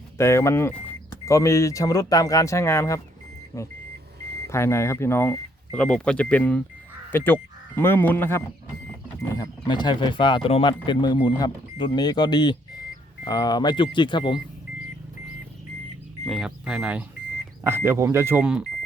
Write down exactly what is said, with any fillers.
แต่มันก็มีชำรุดตามการใช้งานครับนี่ภายในครับพี่น้องระบบก็จะเป็นกระจกมือหมุนนะครับนี่ครับไม่ใช่ไฟฟ้าอัตโนมัติเป็นมือหมุนครับรุ่นนี้ก็ดีไม่จุกจิกครับผมนี่ครับภายในอ่ะเดี๋ยวผมจะชม